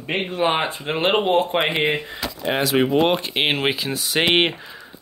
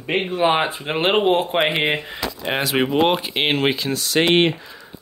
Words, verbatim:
Big lights. We've got a little walkway here. As we walk in, we can see